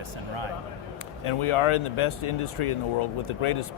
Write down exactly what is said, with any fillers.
and ride. And we are in the best industry in the world with the greatest